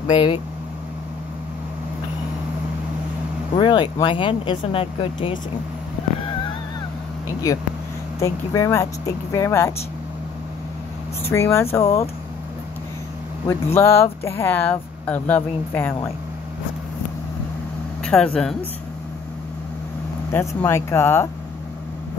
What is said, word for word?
Baby. Really, my hand isn't that good tasting. Thank you. Thank you very much. Thank you very much. It's three months old. Would love to have a loving family. Cousins. That's Micah.